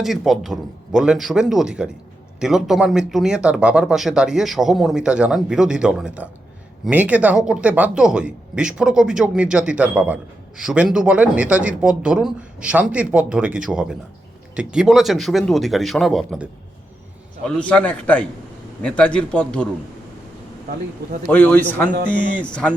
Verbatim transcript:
জির পথ ধরুন, বললেন শুভেন্দু অধিকারী। তিলোত্তমার মৃত্যু নিয়ে তার বাবার পাশে দাঁড়িয়ে সহমর্মিতা জানান বিরোধী দলনেতা। মেয়েকে দাহ করতে বাধ্য হই, বিস্ফোরক অভিযোগ নির্যাতিতার বাবার। শুভেন্দু বলেন নেতাজির পথ ধরুন, শান্তির পথ ধরে কিছু হবে না। ঠিক কি বলেছেন শুভেন্দু অধিকারী, শোনাবো আপনাদের। সলিউশন একটাই, নেতাজির পথ ধরুন। ওই ওই শান্তি